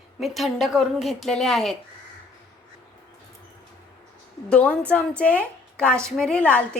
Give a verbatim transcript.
मी थंड करून घेतलेले आहेत. दोन चमचे काश्मीरी लाल तिखट,